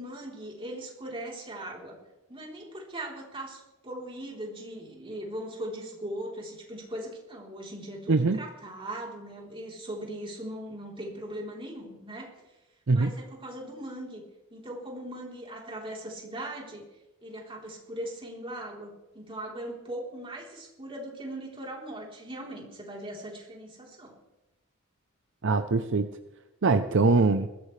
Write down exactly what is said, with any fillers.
mangue, ele escurece a água. Não é nem porque a água está poluída de, vamos supor, de esgoto, esse tipo de coisa que não. Hoje em dia é tudo Uhum. tratado, né? E sobre isso não, não tem problema nenhum, né? Mas é Uhum. por causa do mangue. Então, como o mangue atravessa a cidade, ele acaba escurecendo a água. Então, a água é um pouco mais escura do que no litoral norte, realmente. Você vai ver essa diferenciação. Ah, perfeito. Ah, então.